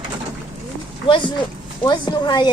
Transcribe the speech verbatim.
وزن وزنها